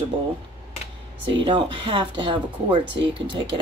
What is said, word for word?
So you don't have to have a cord, so you can take it